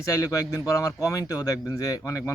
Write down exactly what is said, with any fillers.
চাইলে কয়েকদিন পর আমার কমেন্টেও দেখবেন যে অনেক